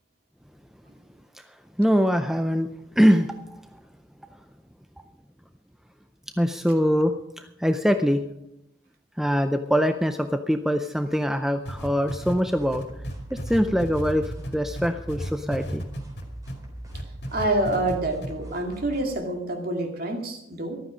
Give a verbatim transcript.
No, I haven't. Uh, so, exactly. Uh, the politeness of the people is something I have heard so much about. It seems like a very respectful society. I heard that too. I'm curious about the bullet trains, though.